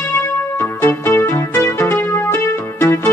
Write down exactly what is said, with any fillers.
(no speech)